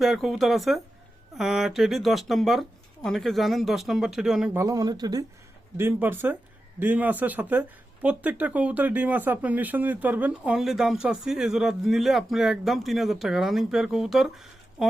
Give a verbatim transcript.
Pair কবুতর আছে। Teddy দশ নম্বর, অনেকে জানেন দশ নম্বর টেডি অনেক ভালো মানে টেডি ডিম পারছে, ডিম আছে সাথে, প্রত্যেকটা কবুতরের ডিম আছে, আপনি নিঃসন্দেহে নিতে পারবেন। অনলি দাম চাচ্ছি এ জোড়া নিলে আপনার একদম তিন হাজার টাকা। রানিং পেয়ার কবুতর